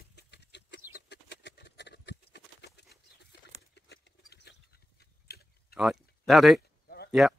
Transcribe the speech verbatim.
Right, that'll do. Right. Yeah.